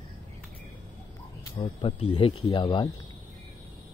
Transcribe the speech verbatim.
और पपीहे की आवाज़।